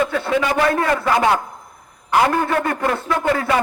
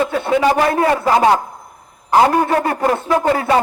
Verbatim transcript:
হচ্ছে সেনাবাহিনী আর জামাত। আমি যদি প্রশ্ন করি